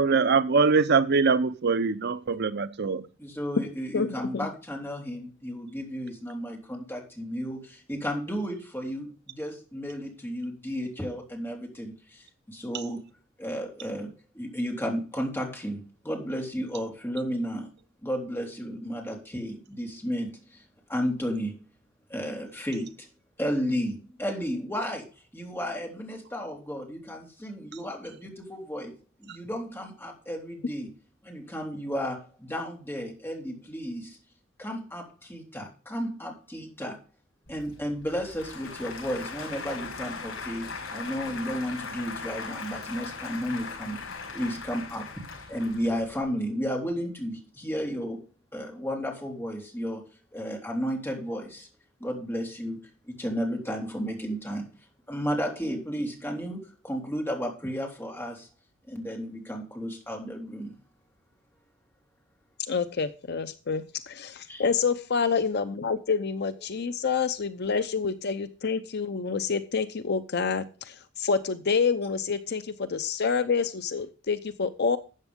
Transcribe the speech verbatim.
problem. I'm always available for you. No problem at all. So you, you can back channel him. He will give you his number. You contact him. He will, he can do it for you. Just mail it to you, D H L and everything. So uh, uh, you, you can contact him. God bless you all. Philomena. God bless you, Mother K, Dismint, Anthony, uh, Faith, Ellie. Ellie, why? You are a minister of God. You can sing. You have a beautiful voice. You don't come up every day. When you come, you are down there. Ellie, please come up, Tita. Come up, Tita, and, and bless us with your voice whenever you come. Okay, I know you don't want to do it right now, but next time when you come, please come up. And we are a family. We are willing to hear your uh, wonderful voice, your uh, anointed voice. God bless you each and every time for making time. Mother K, please, can you conclude our prayer for us, and then we can close out the room. Okay, let's pray. And so, Father, in the mighty name of Jesus, we bless you. We tell you thank you. We want to say thank you, oh God, for today. We want to say thank you for the service. We say thank you for all